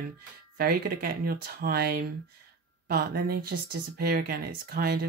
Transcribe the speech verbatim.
very good at getting your time, but then they just disappear again. It's kind of